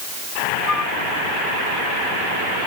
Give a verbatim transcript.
(no speech)